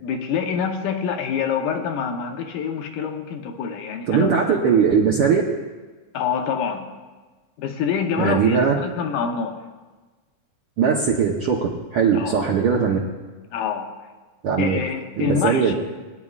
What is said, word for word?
بتلاقي نفسك لا هي لو بارده ما, ما عندكش اي مشكله ممكن تاكلها يعني. طب انت عارف البسارية؟ اه طبعا، بس دي يا جماعه لو في سلطتنا من على النار. بس كده شكرا، حلو صح اه كده تمام. اه تمام. إيه، المحشي البسارية